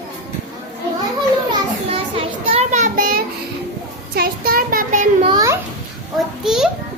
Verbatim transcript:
মই হ'লো ৰাজমা স্বাস্থ্যৰ বাবে স্বাস্থ্যৰ বাবে মই অতি